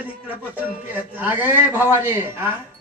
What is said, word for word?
इकडे बसून प्यायचं. अगे भवानी